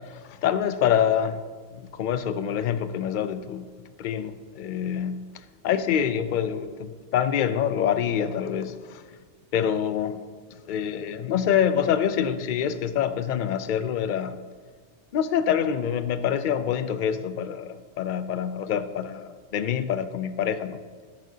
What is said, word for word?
Tal vez para, como eso, como el ejemplo que me has dado de tu, de tu primo. eh, ahí sí, yo puedo, también, ¿no? Lo haría tal vez. Pero, eh, no sé, o sea, yo si, lo- si es que estaba pensando en hacerlo, era, no sé, tal vez me, me parecía un bonito gesto para, para, para, o sea, para, de mí, para con mi pareja, ¿no?